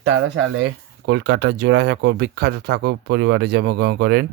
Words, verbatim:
তেরো সালে কলকাতার জোড়াসাঁকোর বিখ্যাত ঠাকুর পরিবারে জন্মগ্রহণ করেন।